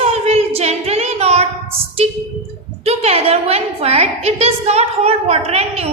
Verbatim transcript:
all will generally not stick together when wet. It does not hold water and